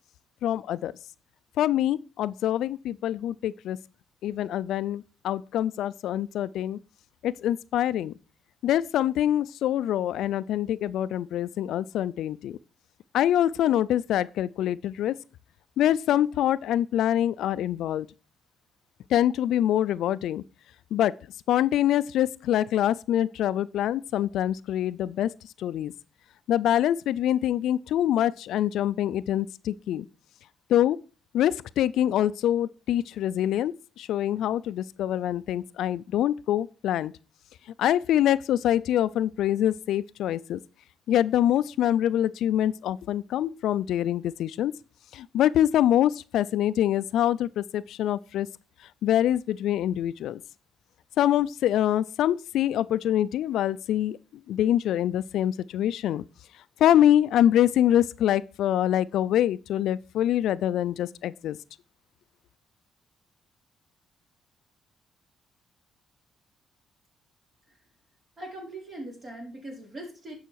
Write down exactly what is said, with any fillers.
from others. For me, observing people who take risks, even when outcomes are so uncertain, it's inspiring. There's something so raw and authentic about embracing uncertainty. I also noticed that calculated risk, where some thought and planning are involved, tend to be more rewarding. But spontaneous risks like last minute travel plans sometimes create the best stories. The balance between thinking too much and jumping it is sticky. Though risk taking also teach resilience, showing how to discover when things I don't go planned. I feel like society often praises safe choices, yet the most memorable achievements often come from daring decisions. What is the most fascinating is how the perception of risk varies between individuals. Some, of say, uh, some see opportunity while see danger in the same situation. For me, embracing risk like uh, like a way to live fully rather than just exist. I completely understand because risk